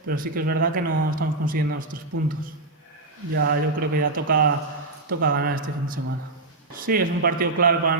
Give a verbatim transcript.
Pero sí que es verdad que no estamos consiguiendo los tres puntos. Ya yo creo que ya toca, toca ganar este fin de semana. Sí, es un partido clave para